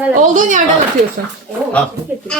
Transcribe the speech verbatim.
Olduğun yerden atıyorsun. Al.